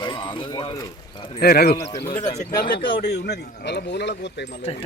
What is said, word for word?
Raghu